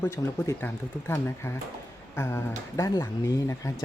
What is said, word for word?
ผู้ชมและผู้ติดตามทุกๆท่านนะคะด้านหลังนี้นะคะ